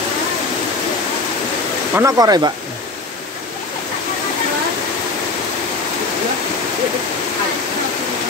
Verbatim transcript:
Ono kore, Mbak?